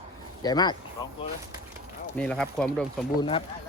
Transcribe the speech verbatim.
ใหญ่มากนี่แหละครับความอุดมสมบูรณ์นะครับ